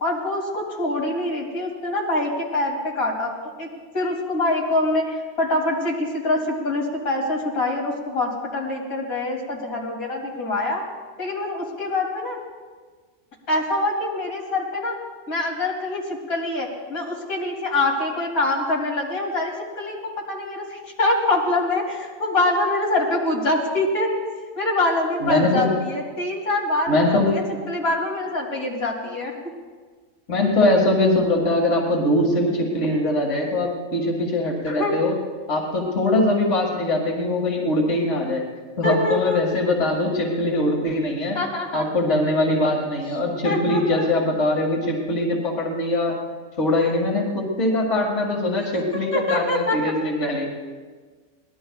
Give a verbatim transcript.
और वो उसको छोड़ ही नहीं रही थी, उसने ना भाई के पैर पे काटा। तो एक फिर उसको भाई को हमने फटाफट से किसी तरह से पुलिस के पैसे छुटाई और उसको हॉस्पिटल लेकर गए, इसका जहर वगैरह निकलवाया। लेकिन फिर उसके बाद में ना ऐसा हुआ कि मेरे सर पे ना, मैं अगर कहीं छिपकली है, मैं उसके नीचे आके कोई काम करने लग गई, बेचारी छिपकली को पता नहीं मेरे से क्या प्रॉब्लम है, वो बार बार मेरे सर पे कूद जाती है, मेरे बालों में फंस मैंने तो जाती है। तीन चार बार मैं तो हो गया, छिपकली बार बार मेरे सर पे गिर जाती है। मैंने तो ऐसा भी सुन रखा है, अगर आपको दूर से भी छिपकली नजर आ जाए तो आप पीछे पीछे हटते रहते हो। आप तो थोड़ा सा भी पास नहीं जाते कि वो कहीं उड़ के ही ना आ जाए। तो अब तो मैं वैसे बता दूं, छिपकली उड़ती ही नहीं है, आपको डरने वाली बात नहीं है। और छिपकली जैसे आप बता रहे हो कि छिपकली ने पकड़ लिया, छोड़ा ही नहीं। मैंने कुत्ते का काटना तो सुना, छिपकली का काटना सीरियसली पहले